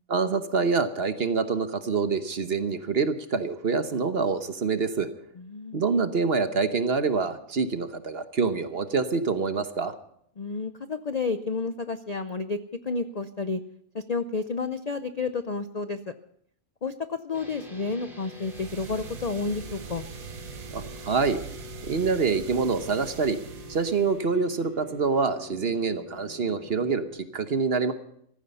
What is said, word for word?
観察会や体験型の活動で自然に触れる機会を増やすのがおすすめです。うーん。どんなテーマや体験があれば地域の方が興味を持ちやすいと思いますか？うーん、家族で生き物探しや森でピクニックをしたり、写真を掲示板でシェアできると楽しそうです。こうした活動で自然への関心って広がることは多いんでしょうか？あ、はい。みんなで生き物を探したり、写真を共有する活動は自然への関心を広げるきっかけになります。